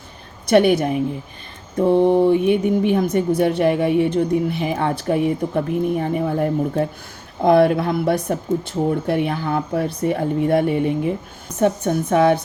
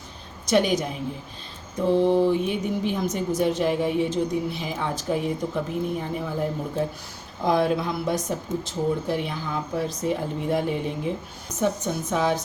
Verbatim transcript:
चले जाएंगे। तो ये दिन भी हमसे गुज़र जाएगा, ये जो दिन है आज का, ये तो कभी नहीं आने वाला है मुड़कर। और हम बस सब कुछ छोड़कर यहाँ पर से अलविदा ले लेंगे। सब संसार